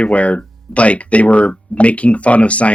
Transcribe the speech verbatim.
where like they were making fun of science